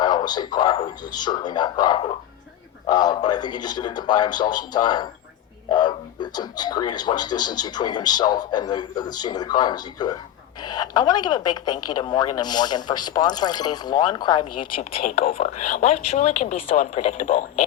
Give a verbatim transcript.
I don't want to say properly because it's certainly not proper. Uh, but I think he just did it to buy himself some time, uh, to, to create as much distance between himself and the, the scene of the crime as he could. I want to give a big thank you to Morgan and Morgan for sponsoring today's Law and Crime YouTube Takeover. Life truly can be so unpredictable.